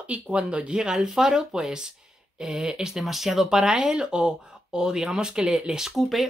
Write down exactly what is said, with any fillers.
y cuando llega al faro, pues eh, es demasiado para él o, o digamos que le, le escupe